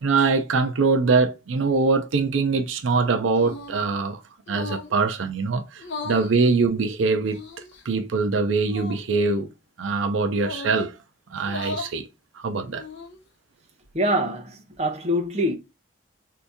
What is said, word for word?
you know I conclude that you know overthinking it's not about uh, as a person. You know the way you behave with people, the way you behave uh, about yourself, I say. How about that? Yeah, absolutely.